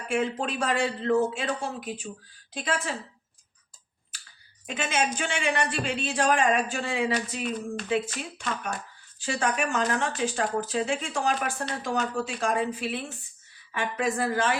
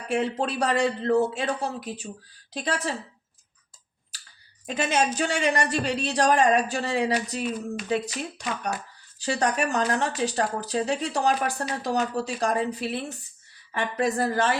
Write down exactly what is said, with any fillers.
পরিবারের লোক, এরকম কিছু, ঠিক আছে। এখানে একজনের এনার্জি বেরিয়ে যাওয়ার আর একজনের এনার্জি দেখছি থাকা, সে তাকে মানানোর চেষ্টা করছে। দেখি তোমার পার্সনের তোমার প্রতি current feelings at present right